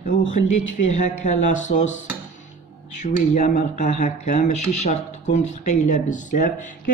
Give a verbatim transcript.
وخليت فيه هكا لاصوص شويه مرقه هكا، ماشي شرط تكون ثقيله بزاف.